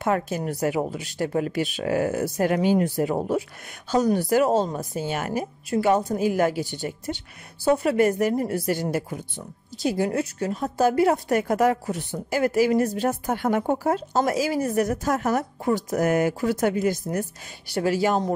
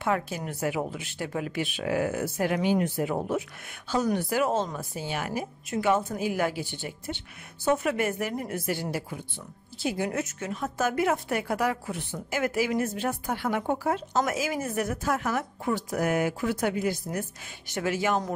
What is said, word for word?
parkenin üzeri olur, işte böyle bir e, seramiğin üzeri olur. Halının üzeri olmasın yani. Çünkü altın illa geçecektir. Sofra bezlerinin üzerinde kurutun. iki gün, üç gün, hatta bir haftaya kadar kurusun. Evet, eviniz biraz tarhana kokar ama evinizde de tarhana kurut, e, kurutabilirsiniz. İşte böyle yağmur